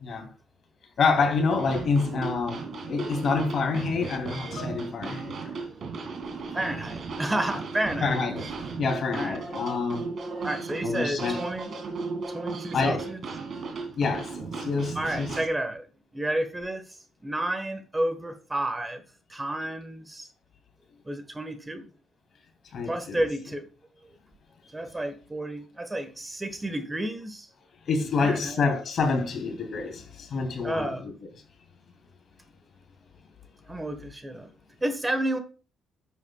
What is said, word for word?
Yeah. Uh, but you know, like in um, it, it's not in Fahrenheit. I don't know how to say it in Fahrenheit. Fahrenheit. Fahrenheit. Fahrenheit. Yeah, Fahrenheit. Um, All right. So you what said was that? twenty, twenty-two I- Celsius. Yeah, Celsius. All right. Check it out. You ready for this? Nine over five times, was it twenty-two? Times Plus is- thirty-two. So that's like forty. That's like sixty degrees. It's like sev- seventy degrees. seventy-one Uh, degrees. I'm gonna look this shit up. It's seventy.